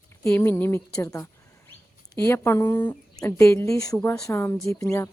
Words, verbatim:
ਇਹ mini mixture ਦਾ। ਇਹ ਆਪਾਂ ਨੂੰ ਡੇਲੀ ਸੁਬਾਹ ਸ਼ਾਮ ਜੀ ਪੰਜਾਹ